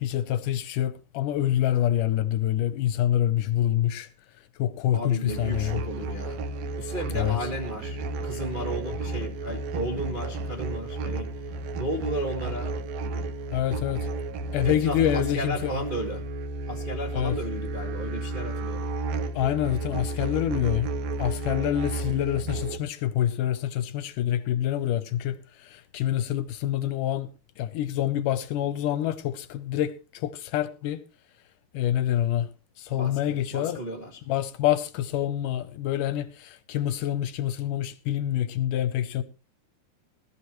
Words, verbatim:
Hiç etrafta hiçbir şey yok ama ölüler var yerlerde böyle. İnsanlar ölmüş, vurulmuş. Çok korkunç Abi bir sahne. Şok olur ya. Üstüne bir de evet. Ailen var. Kızın var, oğlun şey, ay, oğlun var, karın var. Yani, ne oldular onlara? Evet evet. Eve evet, gidiyor, evde askerler kimse... falan da öyle. Askerler falan evet. da ölüydü galiba. Öyle bir şeyler hatırlıyorum. Aynen zaten askerler ölüyor. Askerlerle siviller arasında çatışma çıkıyor. Polisler arasında çatışma çıkıyor. Direkt birbirlerine vuruyorlar. Çünkü kimin ısırılıp ısınmadığını o an ya ilk zombi baskını olduğu zamanlar çok sıkı, direkt çok sert bir e, ne denir ona? Savunmaya baskı, geçiyorlar. Baskılıyorlar. Baskı, baskı, savunma böyle hani kim ısırılmış kim ısırılmamış bilinmiyor. Kimde enfeksiyon